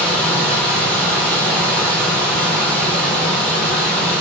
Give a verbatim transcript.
(no speech)